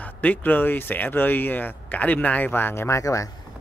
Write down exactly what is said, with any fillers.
Tuyết rơi sẽ rơi cả đêm nay và ngày mai các bạn.